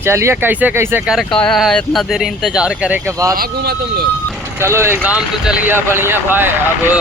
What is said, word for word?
चलिए कैसे कैसे कर खाया है, इतना देर इंतजार करे के बाद। घूमा तुम लोग। चलो एग्जाम तो चल गया बढ़िया भाई। अब